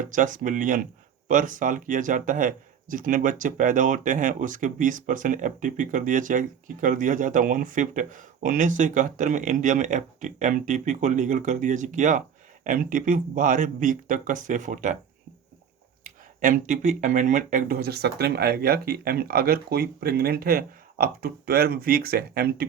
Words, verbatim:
पचास मिलियन पर साल किया जाता है। जितने बच्चे पैदा होते हैं उसके बीस परसेंट एफ टी पी कर दिया कर दिया जाता है, वन फिफ्थ। उन्नीस सौ इकहत्तर में इंडिया में एम टी पी को लीगल कर दिया गया। एम टी पी बारह वीक तक का सेफ होता है। M T P amendment act दो हज़ार सत्रह में आया गया कि एम अगर कोई प्रेग्नेंट है अप टू ट्वेल्व वीक्स है, एम टी